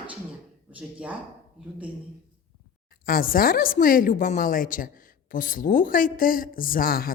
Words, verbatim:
в життя людини. А зараз, моя люба малеча, послухайте загадку.